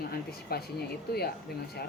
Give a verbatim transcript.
antisipasinya itu ya dengan syarat